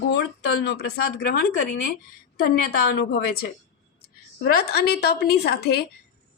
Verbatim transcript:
ગોળ તલનો પ્રસાદ ગ્રહણ કરીને ધન્યતા અનુભવે છે। વ્રત અને તપની સાથે